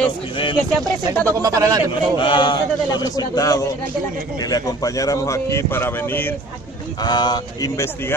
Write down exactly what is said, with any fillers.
que se ha presentado justamente frente a la sede de la Procuraduría General de la República. Que le acompañáramos aquí para venir a investigar.